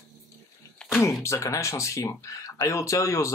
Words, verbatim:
the connection scheme. I will tell you